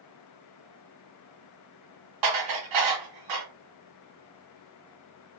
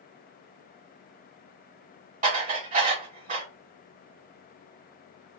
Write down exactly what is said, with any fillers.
(no speech)